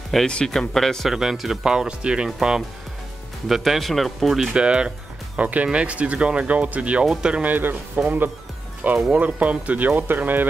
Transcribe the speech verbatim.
A C compressor then to the power steering pump, the tensioner pulley there. Okay, next it's gonna go to the alternator, from the uh, water pump to the alternator.